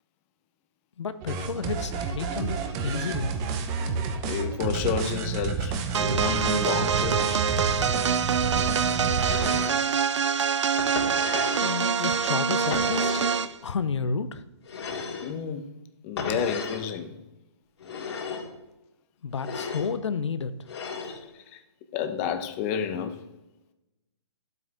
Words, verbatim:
But petrol hits become easy. For charging cells, long long Uh, if charges exist on your route, they are increasing. but slower than needed. Yeah, that's fair enough.